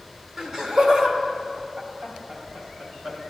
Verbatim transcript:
(no speech)